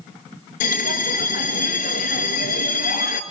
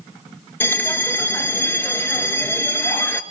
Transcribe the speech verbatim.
(no speech)